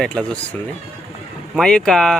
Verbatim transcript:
ఇట్లా చూస్తుంది మయూక